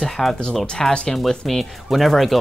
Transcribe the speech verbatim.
to have this little task cam with me whenever I go